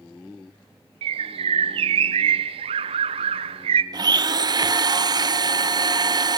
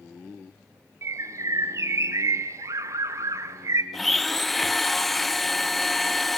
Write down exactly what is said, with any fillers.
(no speech)